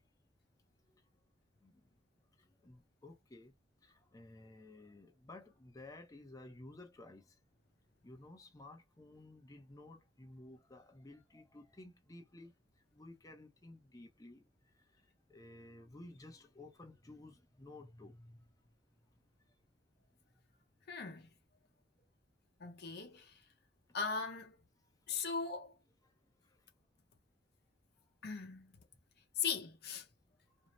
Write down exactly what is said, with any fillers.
Okay, uh, but that is a user choice. You know, smartphone did not remove the ability to think deeply. We can think deeply. Uh, we just often choose not to. Hmm. Okay. Um. So see.